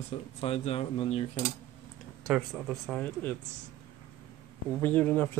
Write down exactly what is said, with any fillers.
It side down and then you can touch the other side. It's weird enough to